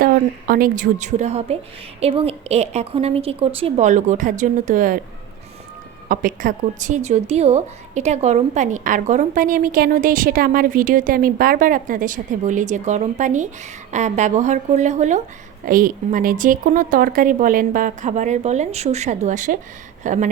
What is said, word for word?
ভাতটা অনেক ঝুরঝুরা হবে। এবং এখন আমি কি করছি, বলক ওঠার জন্য তো অপেক্ষা করছি। যদিও এটা গরম পানি, আর গরম পানি আমি কেন দেই সেটা আমার ভিডিওতে আমি বারবার আপনাদের সাথে বলি যে গরম পানি ব্যবহার করলে হলো এই মানে যে কোনো তরকারি বলেন বা খাবারের বলেন সুস্বাদু আসে, মানে